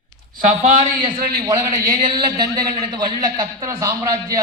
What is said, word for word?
safari ಹೆಸರಲ್ಲಿ ಒಳಗಡೆ ಏನೆಲ್ಲ ದಂಧೆಗಳು ನಡೆದು ಒಳ್ಳೆ ಕತ್ತಲ ಸಾಮ್ರಾಜ್ಯ